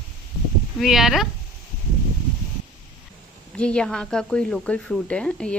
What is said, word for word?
We are ये यहाँ का कोई लोकल फ्रूट है। ये